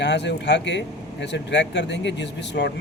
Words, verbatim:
यहाँ से उठा के ऐसे ड्रैग कर देंगे जिस भी स्लॉट में